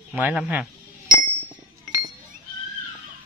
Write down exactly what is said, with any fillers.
mới lắm ha.